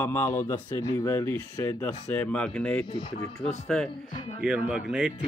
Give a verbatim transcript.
malo da se niveliše, da se magneti pričvrste, jer magneti